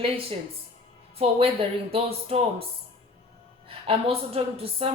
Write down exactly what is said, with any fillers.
Congratulations for weathering those storms. I'm also talking to some